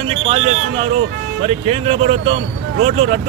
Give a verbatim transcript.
పాలు చేస్తున్నారు. మరి కేంద్ర ప్రభుత్వం రోడ్లు రద్దు